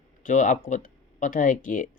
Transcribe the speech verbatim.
जो आपको पता है कि